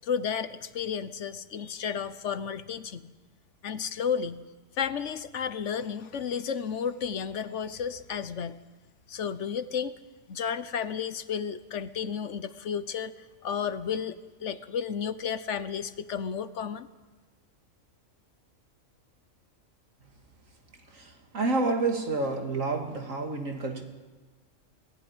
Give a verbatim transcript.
through their experiences instead of formal teaching. And slowly, families are learning to listen more to younger voices as well. So, do you think joint families will continue in the future, or will like will nuclear families become more common? I have always uh, loved how Indian culture